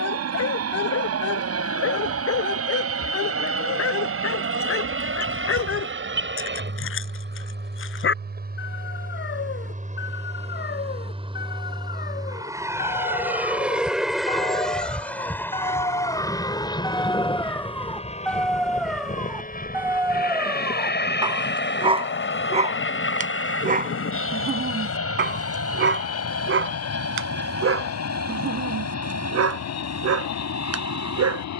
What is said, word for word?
Yeah.